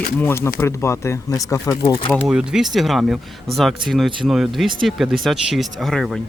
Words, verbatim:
Можна придбати Nescafe Gold вагою двісті грамів за акційною ціною двісті п'ятдесят шість гривень.